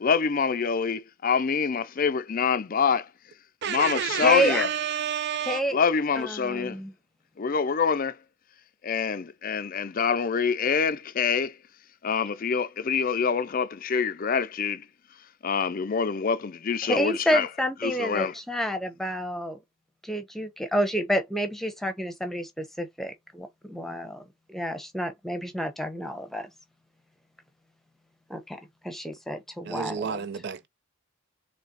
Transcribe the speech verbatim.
Love you, Mama Yoli. I mean, my favorite non-bot, Mama Sonia. Kate, Love you, Mama um... Sonia. We're go, we're going there. And and and Don Marie and Kay. Um, if you if any of y'all want to come up and share your gratitude, um, you're more than welcome to do so. Kay said something in around. the chat about. Did you get? Oh, she. But maybe she's talking to somebody specific. Wild. Yeah, she's not. Maybe she's not talking to all of us. Okay, because she said to Wild. There's a lot in the back.